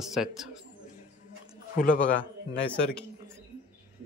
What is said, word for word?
मस्त आहेत फुलं बघा, नैसर्गिक